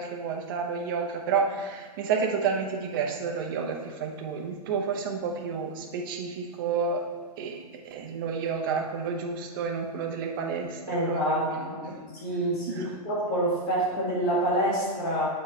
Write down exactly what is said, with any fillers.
qualche volta lo yoga, però mi sa che è totalmente diverso dallo yoga che fai tu. Il tuo forse è un po' più specifico e lo yoga è quello giusto e non quello delle palestre. Eh, no. Sì, sì, purtroppo l'offerta della palestra